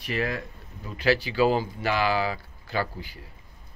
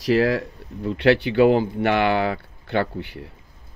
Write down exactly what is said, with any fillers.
Był trzeci gołąb na Krakusie.